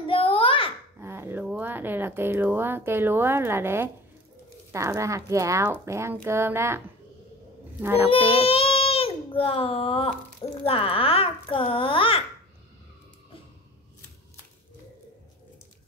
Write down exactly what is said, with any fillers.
Lúa. À, lúa, đây là cây lúa. Cây lúa là để tạo ra hạt gạo để ăn cơm đó. Rồi đọc tiếp. Gõ, gõ cửa.